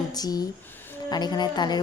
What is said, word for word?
লুচি আর এখানে তালের